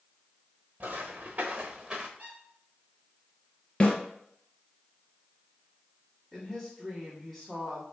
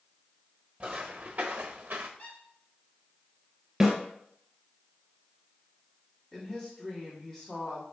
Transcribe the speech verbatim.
In his dream he saw